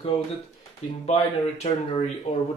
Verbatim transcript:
coded in binary, ternary or